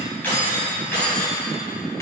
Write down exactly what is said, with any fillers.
(no speech)